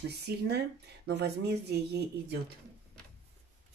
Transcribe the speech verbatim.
сильная, но возмездие ей идет.